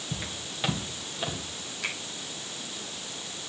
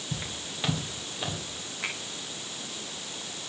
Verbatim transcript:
(no speech)